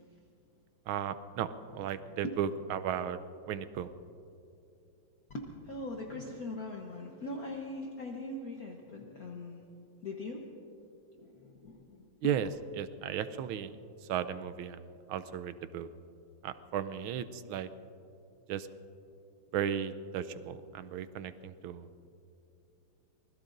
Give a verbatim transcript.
Uh, no, like the book about Winnie Pooh. Oh, the Christopher Robin one. No, I I didn't read it, but um, did you? Yes, yes, I actually saw the movie and also read the book. Uh, for me, it's like just very touchable and very connecting to